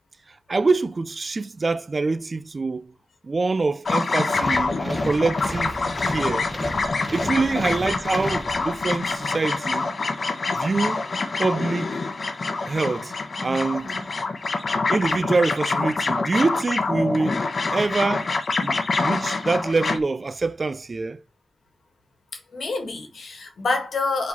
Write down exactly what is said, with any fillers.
I wish we could shift that narrative to one of empathy and collective care. It really highlights how different society view public health and individual responsibility. Do you think we will ever reach that level of acceptance here? Maybe, but uh,